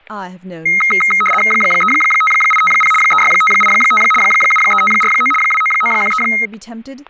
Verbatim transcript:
I have known cases of other men. I despised them once. I thought that I'm different. I shall never be tempted.